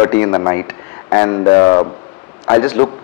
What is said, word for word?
thirty in the night, and uh, I'll just look